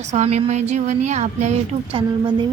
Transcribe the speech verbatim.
स्वामीमय जीवन या आपल्या यूट्यूब चॅनलमध्ये